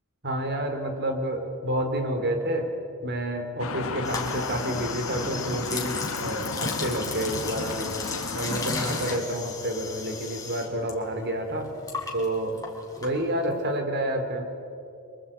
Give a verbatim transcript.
हाँ यार, मतलब बहुत दिन हो गए थे। मैं ऑफिस के काम से काफ़ी बिजी था, तो फोन भी अ, अच्छे लग गए इस बार वाली बार। मैं तो मैं आता रहता हूँ हफ्ते भर में, लेकिन इस बार थोड़ा बाहर गया था, तो वही यार अच्छा लग रहा है यार।